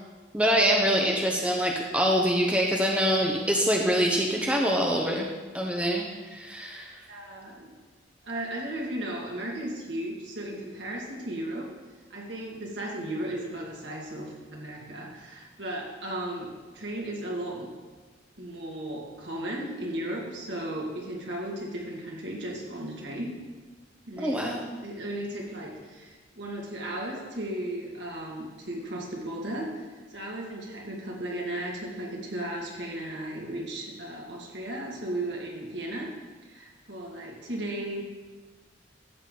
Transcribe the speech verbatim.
But I am really interested in like all of the U K because I know it's like really cheap to travel all over over there. Uh, I, I don't know if you know, America is huge. So in comparison to Europe, I think the size of Europe is about the size of America. But um, train is a lot more common in Europe, so you can travel to different countries just on the train. And Oh it, wow. it only takes like one or two hours to um, to cross the border. So I was in Czech Republic and then I took like a two hours train and I reached uh, Austria. So we were in Vienna for like two days